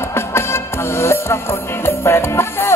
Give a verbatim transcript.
สักคนเป็นนัก